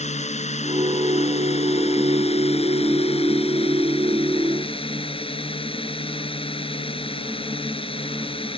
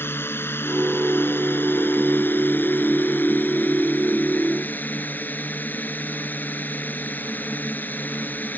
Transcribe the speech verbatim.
(no speech)